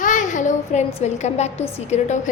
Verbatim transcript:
Hi, hello friends, welcome back to Secret of